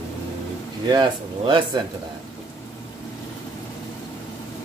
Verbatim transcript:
Just listen to that.